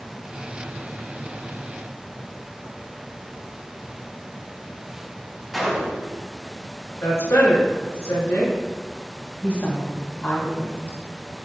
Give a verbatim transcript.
That's better, said Dick. He thought I would.